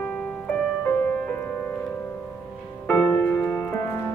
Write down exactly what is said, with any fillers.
(no speech)